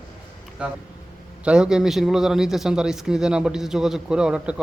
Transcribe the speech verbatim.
যাই হোক, এই মেশিনগুলো যারা নিতে চান তারা স্ক্রিনে দেওয়া নাম্বারটিতে যোগাযোগ করে অর্ডারটা